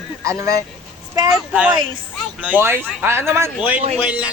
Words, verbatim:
Ano ba? Spell boys. Boys? Ah, ano man? Boil, boil na